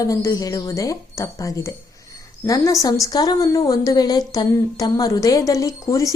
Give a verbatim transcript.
ವೆಂದು ಹೇಳುವುದೇ ತಪ್ಪಾಗಿದೆ. ನನ್ನ ಸಂಸ್ಕಾರವನ್ನು ಒಂದು ವೇಳೆ ತನ್ ತಮ್ಮ ಹೃದಯದಲ್ಲಿ ಕೂರಿಸಿ